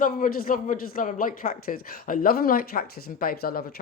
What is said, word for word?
love them, I just love them, I just love them like tractors. I love them like tractors, and babes, I love a tractor.